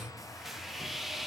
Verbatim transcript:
(no speech)